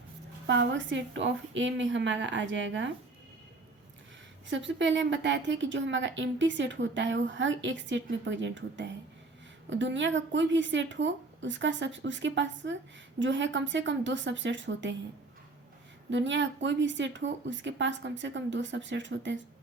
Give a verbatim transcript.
Power set of ए में हमारा आ जाएगा। सबसे पहले हम बताए थे कि जो हमारा एम्प्टी सेट होता है वो हर एक सेट में प्रेजेंट होता है। दुनिया का कोई भी सेट हो उसका सब उसके पास जो है कम से कम दो सबसेट्स होते हैं। दुनिया का कोई भी सेट हो उसके पास कम से कम दो सबसेट्स होते हैं